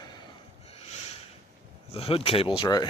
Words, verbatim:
The hood cable's right